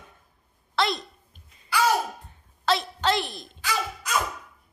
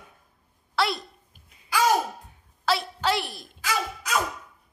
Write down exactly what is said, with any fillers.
Ay! Ay! Ay! Ay!